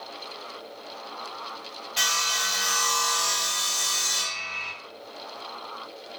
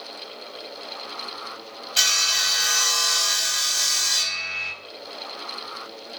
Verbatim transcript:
(no speech)